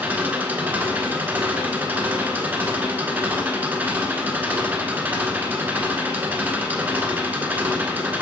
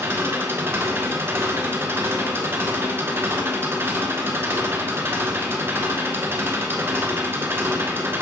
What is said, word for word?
(no speech)